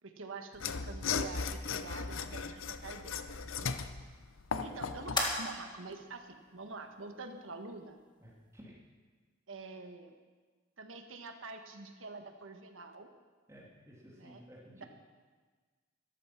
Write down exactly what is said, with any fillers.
Porque eu acho que eu tô ficando pilhada, viciada em série nessa cara dele. Então, eu não sei, Marco, mas assim, vamos lá, voltando pra Luna, é, também tem a parte de que ela é da Corvinal, É, isso sim, né? faz Da, sentido.